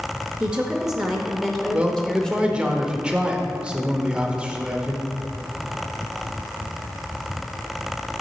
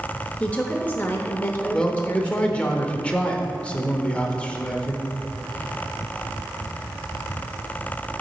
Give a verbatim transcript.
He took up his knife and bent over Well, the you're terrier. right, John, if you try it, said one of the officers, laughing.